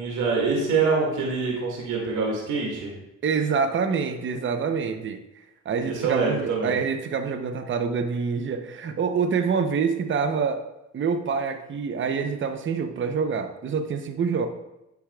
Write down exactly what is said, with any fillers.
Já esse era o que ele conseguia pegar o skate? Exatamente, exatamente. Aí a gente Esse eu ficava, lembro aí a também. gente ficava jogando Tartaruga Ninja. Ou, ou teve uma vez que tava meu pai aqui, aí a gente tava sem jogo pra jogar. Eu só tinha cinco jogos.